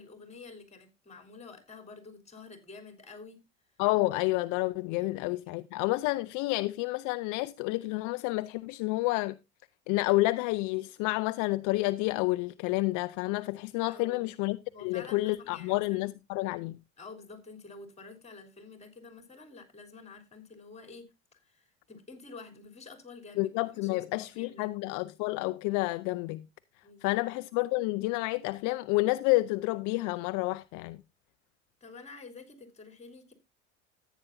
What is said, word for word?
الأغنية اللي كانت معمولة وقتها برضو اتشهرت جامد قوي. اه ايوه ضربت جامد قوي ساعتها. او مثلا في يعني في مثلا ناس تقولك اللي هو مثلا ما تحبش ان هو ان اولادها يسمعوا مثلا الطريقه دي او الكلام ده، فاهمه؟ فتحس ان هو فيلم اه مش مناسب هو فعلا لكل لازم يعني الاعمار الناس مثلا. تتفرج عليه. اه بالظبط، انت لو اتفرجتي على الفيلم ده كده مثلا، لا لازم عارفة انت اللي هو ايه، تبقي انت لوحدك، مفيش اطفال جنبك، بالظبط، مفيش ما يبقاش صحاب في جنبك. حد اطفال او كده جنبك. فانا بالظبط. بحس برضو ان دي نوعيه افلام والناس بتضرب بيها مره واحده يعني. طب انا عايزاكي تقترحي لي